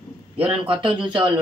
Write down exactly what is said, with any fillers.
ఎవరైనా కొత్తగా చూసేవాళ్ళు